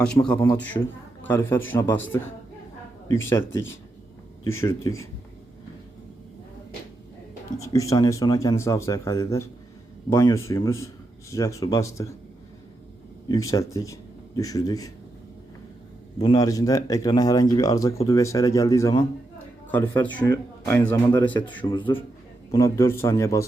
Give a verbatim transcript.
Açma kapama tuşu. Kalorifer tuşuna bastık. Yükselttik. Düşürdük. üç saniye sonra kendisi hafızaya kaydeder. Banyo suyumuz. Sıcak su bastık. Yükselttik. Düşürdük. Bunun haricinde ekrana herhangi bir arıza kodu vesaire geldiği zaman kalorifer tuşu aynı zamanda reset tuşumuzdur. Buna dört saniye basıp